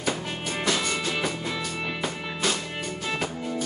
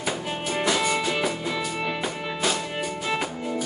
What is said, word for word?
(no speech)